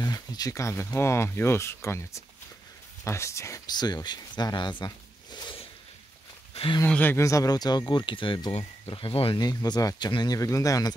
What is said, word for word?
Nieciekawe. O, już koniec. Patrzcie, psują się. Zaraza. Może jakbym zabrał te ogórki, to by było trochę wolniej, bo zobaczcie, one nie wyglądają na